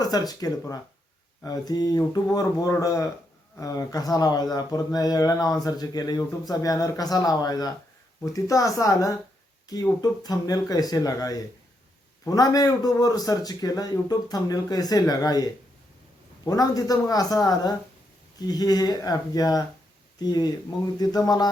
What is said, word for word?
Search केलं पुन्हा ती यूट्यूबवर बोर्ड कसा लावायचा, परत वेगळ्या नावानं सर्च केलं यूट्यूबचा बॅनर कसा लावायचा, मग तिथं असं आलं की यूट्यूब थंबनेल कैसे लगाए. पुन्हा मी यूट्यूबवर सर्च केलं यूट्यूब थंबनेल कैसे लगाए. पुन्हा तिथं मग असं आलं की हे हे ॲप घ्या ती. मग तिथं मला